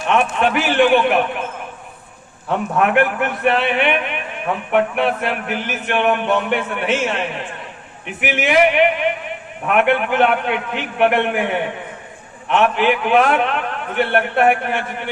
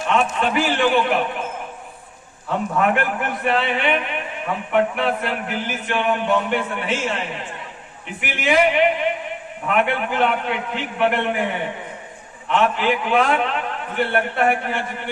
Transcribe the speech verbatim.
आप सभी लोगों का, हम भागलपुर से आए हैं, हम पटना से, हम दिल्ली से और हम बॉम्बे से नहीं आए हैं। इसीलिए भागलपुर आपके ठीक बगल में है। आप एक बार, मुझे लगता है कि यहाँ जितने